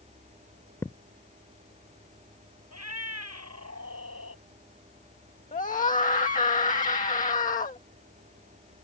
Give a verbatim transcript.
(no speech)